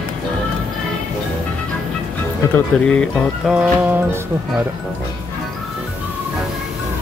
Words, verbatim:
Это вот три. Atas. Oh, nggak ada.